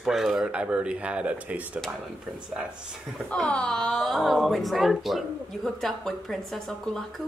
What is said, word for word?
Spoiler alert, I've already had a taste of Island Princess. Aww, oh, so cute. You hooked up with Princess Okulaku?